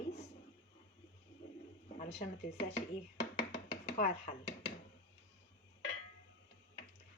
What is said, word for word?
علشان ما تلزقش ايه في قاع الحله.